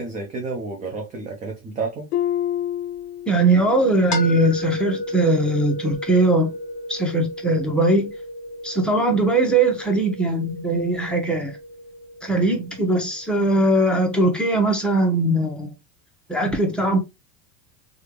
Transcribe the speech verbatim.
زي كده وجربت الأكلات بتاعته؟ يعني اه يعني سافرت آه، تركيا، سافرت آه، دبي. بس طبعا دبي زي الخليج، يعني زي أي حاجة خليج. بس آه، تركيا مثلا، آه، الأكل بتاعهم